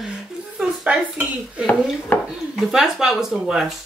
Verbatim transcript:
This is so spicy. Mm-hmm. The first part was the worst.